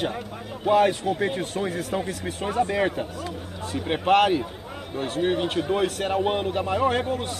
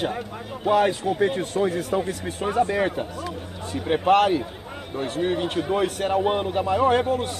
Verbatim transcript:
Quais competições estão com inscrições abertas? Se prepare, dois mil e vinte e dois será o ano da maior revolução.